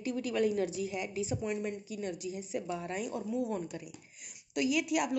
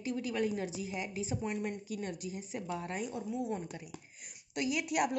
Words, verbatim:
Negativity वाली energy है, disappointment की एनर्जी है, इससे बाहर आएँ और मूव ऑन करें। तो ये थी आप लोग